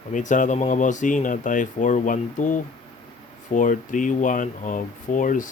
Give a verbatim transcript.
Pamitsa na itong mga bossing na tayo four one two, four three one, o four